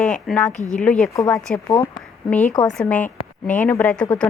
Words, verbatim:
నాకు ఇల్లు ఎక్కువ చెప్పు, మీకోసమే నేను బ్రతుకుతున్నా.